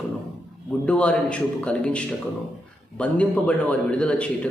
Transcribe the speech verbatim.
గుడ్డివారిని చూపు కలిగించుటకును బంధింపబడిన వారు విడుదల చేయుటకు